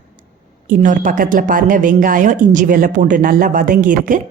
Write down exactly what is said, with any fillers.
இன்னொரு பக்கத்தில் பாருங்கள் வெங்காயம் இஞ்சி வெள்ளை பூண்டு நல்லா வதங்கி இருக்குது.